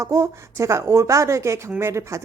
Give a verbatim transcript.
하고 제가 올바르게 경매를 받은